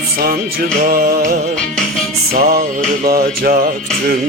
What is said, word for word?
sancılar sarılacaktın.